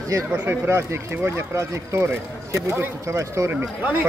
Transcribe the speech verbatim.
Здесь большой праздник, сегодня праздник Торы. Все будут танцевать с Торами.